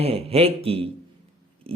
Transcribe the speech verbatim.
heki